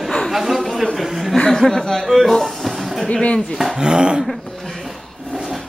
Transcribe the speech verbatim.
リベンジ。